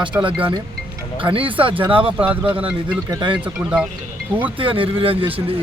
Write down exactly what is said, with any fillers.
రాష్ట్రాలకు కానీ కనీస జనాభా ప్రాతిపదికన నిధులు కేటాయించకుండా పూర్తిగా నిర్వీర్యం చేసింది